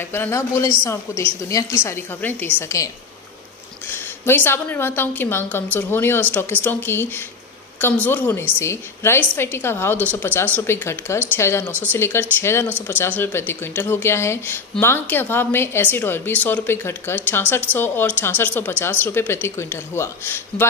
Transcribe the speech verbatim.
करना ना भूलें जिससे हम आपको देश दुनिया की सारी खबरें दे सकें। वहीं साबुन निर्माताओं की मांग कमजोर होने और स्टॉकिस्टों की कमजोर होने से राइस फैटी का भाव दो सौ पचास रुपये घटकर छह हज़ार नौ सौ से लेकर छह हज़ार नौ सौ पचास रुपये प्रति क्विंटल हो गया है। मांग के अभाव में एसिड ऑयल भी सौ रुपये घटकर छियासठ सौ और छियासठ सौ पचास रुपये प्रति क्विंटल हुआ।